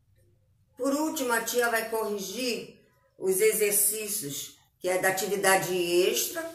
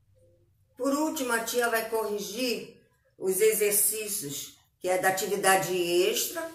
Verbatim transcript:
Por último, a tia vai corrigir os exercícios que é da atividade extra